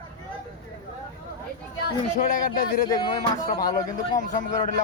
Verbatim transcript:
তিনশো টাকাটা ধীরে দেখুন, ওই মাছটা ভালো কিন্তু কম সম করে